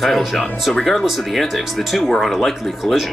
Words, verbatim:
Title shot. So regardless of the antics, the two were on a likely collision